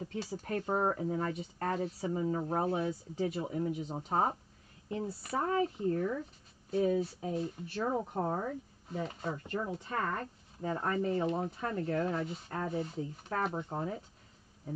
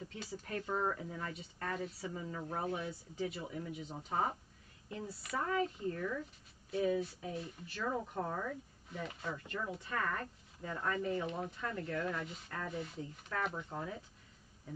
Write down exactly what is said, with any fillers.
the piece of paper, and then I just added some of Norella's digital images on top. Inside here is a journal card, that or journal tag that I made a long time ago, and I just added the fabric on it.